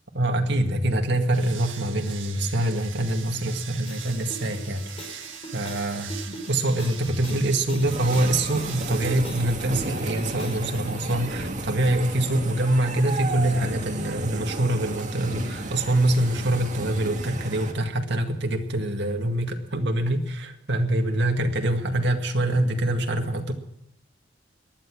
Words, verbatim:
اه اكيد اكيد هتلاقي فرق ضخم ما بين السعر اللي هيتقال للمصري والسعر اللي هيتقال للسائح يعني. ف بص، هو انت كنت بتقول ايه السوق ده؟ فهو السوق طبيعي في منطقه سياحيه سواء الاقصر او اسوان. طبيعي في سوق مجمع كده في كل الحاجات ال- المشهوره بالمنطقه دي. اسوان مثلا مشهوره بالتوابل والكركديه وبتاع، حتى انا كنت جبت ال- لامي كانت طالبه مني، فجايب لها كركديه وراجع بشويه قد كده مش عارف احطه.